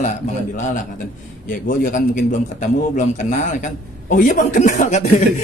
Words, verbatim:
lah Bang Abdillah lah katanya. Ya gue juga kan mungkin belum ketemu, belum kenal kan. Oh iya Bang kenal katanya.